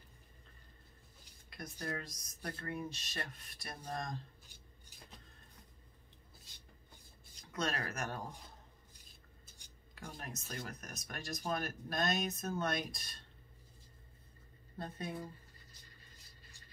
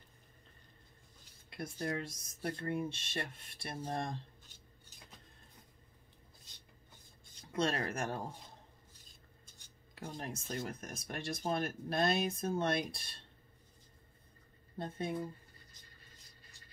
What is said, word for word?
because there's the green shift in the glitter that'll go nicely with this. But I just want it nice and light, nothing